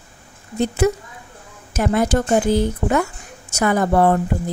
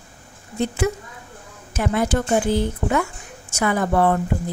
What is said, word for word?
With tomato curry కూడా చాలా బాగుంటుంది.